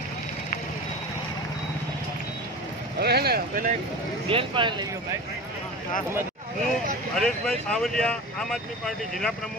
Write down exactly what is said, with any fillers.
હવે હે ને પેલા બેન પાસે લઈ ગયો ભાઈ. હા, હું હરેશભાઈ સાવલિયા, આમ આદમી પાર્ટી જિલ્લા પ્રમુખ.